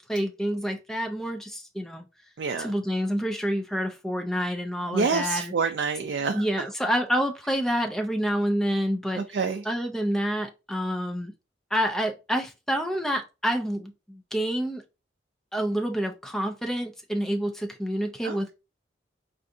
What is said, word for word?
play things like that more, just, you know, Yeah. simple things. I'm pretty sure you've heard of Fortnite and all of Yes, that. Fortnite, yeah. Yeah, so I I will play that every now and then, but Okay. other than that, um, I I I found that I l gain a little bit of confidence and able to communicate Oh. with